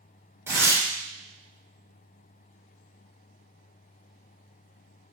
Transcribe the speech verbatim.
(no speech)